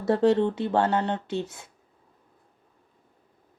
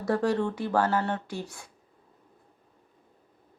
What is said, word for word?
ধপধপে রুটি বানানোর টিপস।